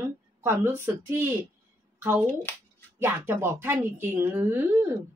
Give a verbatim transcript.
ความรู้สึกที่เขาอยากจะบอกท่านจริงๆหรือ